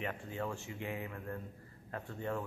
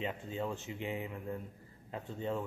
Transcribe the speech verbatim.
after the L S U game, and then after the other